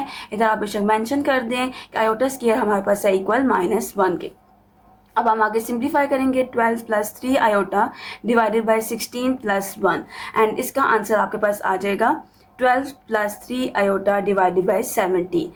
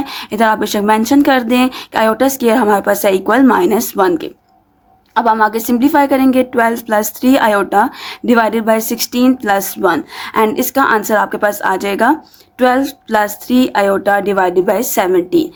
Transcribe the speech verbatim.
इधर आप बेशक मेंशन कर दें कि आयोटा स्क्वायर हमारे पास है इक्वल माइनस वन के। अब हम आगे सिंप्लीफाई करेंगे, twelve plus three iota divided by sixteen plus one, and इसका आंसर आपके पास आ जाएगा twelve plus three iota divided by seventeen.